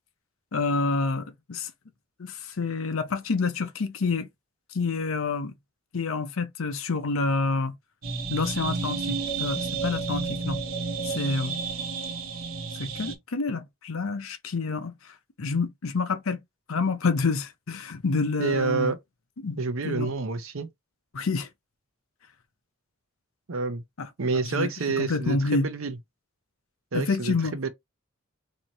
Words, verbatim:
Euh, c- c'est la partie de la Turquie qui est, qui est, euh, qui est en fait sur le, l'océan Atlantique. Euh, c'est pas l'Atlantique, non. C'est, euh, c'est quelle, quelle est la plage qui est... en- Je, je me rappelle vraiment pas de, de Et le, heu, j'ai oublié du le nom. nom moi aussi. Oui. Heu, Ah, ah, mais c'est vrai que j'ai j'ai c'est c'est complètement de très oublié. belles villes. C'est vrai que c'est de très Effectivement. belles